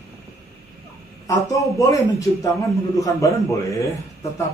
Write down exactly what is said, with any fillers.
Atau boleh mencium tangan, menundukkan badan boleh, tetapi